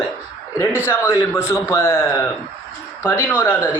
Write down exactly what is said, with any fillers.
ரெண்டு சாமுவேலின் புத்தகம் ப பதினோராவது